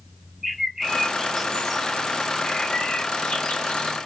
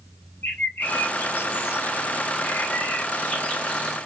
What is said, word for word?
(no speech)